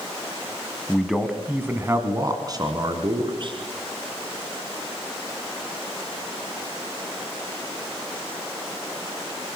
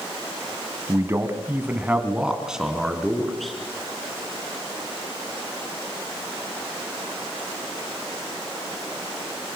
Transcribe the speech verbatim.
We don't even have locks on our doors.